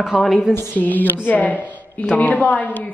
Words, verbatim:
I can't even see your Yeah, you Dark. Need to buy a new